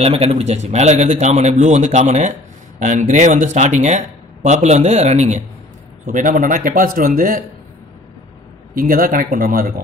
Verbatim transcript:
எல்லாமே கண்டுபிடிச்சாச்சு. மேலே இருக்கிறது காமனு, ப்ளூ வந்து காமனு, அண்ட் கிரே வந்து ஸ்டார்டிங்கு, பர்பிள் வந்து ரன்னிங்கு. ஸோ இப்போ என்ன பண்ணுறோன்னா கெப்பாசிட்டர் வந்து இங்கே தான் கனெக்ட் பண்ணுற மாதிரி இருக்கும்.